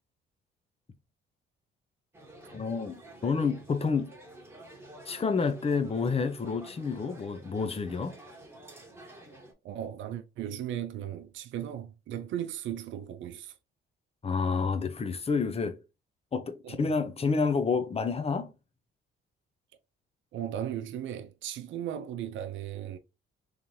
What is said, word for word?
어, 너는 보통 시간 날 때 뭐 해? 주로 취미로? 뭐, 뭐 즐겨? 어, 나는 요즘에 그냥 집에서 넷플릭스 주로 보고 있어. 아, 넷플릭스 요새 어때? 어, 재미난, 재미난 거 뭐 많이 하나? 어, 나는 요즘에 지구마블이라는